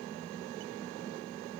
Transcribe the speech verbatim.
(no speech)